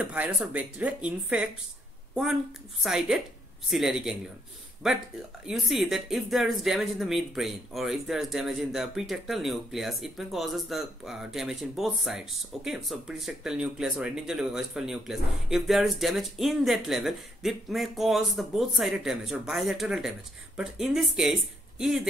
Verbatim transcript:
virus or bacteria infects one-sided ciliary ganglion. But you see that if there is damage in the midbrain or if there is damage in the pretectal nucleus, it may causes the uh, damage in both sides. Okay, so pretectal nucleus or Edinger-Westphal nucleus, if there is damage in that level, it may cause the both-sided damage or bilateral damage. But in this case, if